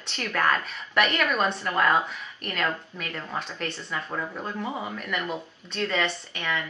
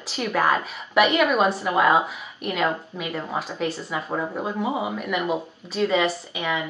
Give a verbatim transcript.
too bad. But you know, every once in a while, you know, maybe they haven't washed their faces enough, whatever. They're like, Mom, and then we'll do this, and